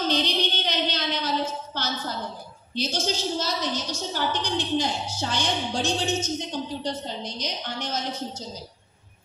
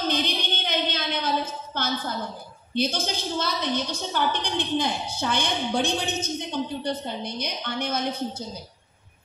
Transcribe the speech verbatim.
मेरी भी नहीं रहेगी आने वाले पाँच सालों में। ये तो सिर्फ शुरुआत है, ये तो सिर्फ आर्टिकल लिखना है, शायद बड़ी बड़ी चीज़ें कंप्यूटर्स कर लेंगे आने वाले फ्यूचर में।